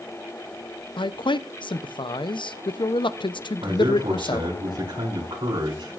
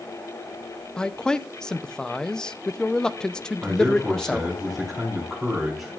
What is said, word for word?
I quite sympathise with your reluctance to deliver it yourself. I therefore said, with a kind of courage,